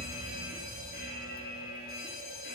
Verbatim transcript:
(no speech)